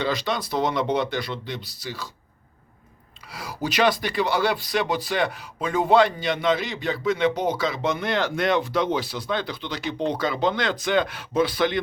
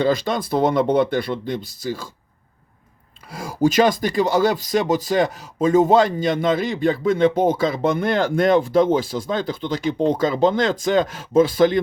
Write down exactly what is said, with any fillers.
гражданства, вона була теж одним з цих учасників, але все, бо це полювання на риб, якби не Пол Карбоне, не вдалося. Знаєте, хто такий Пол Карбоне? Це Борсаліно